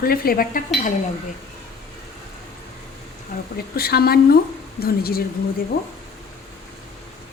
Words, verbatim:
পটলের ফ্লেভারটা খুব ভালো লাগবে। আর উপরে একটু সামান্য ধনে জিরের গুঁড়ো দেবো।